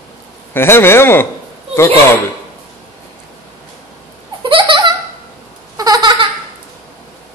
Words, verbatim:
É mesmo? Então come.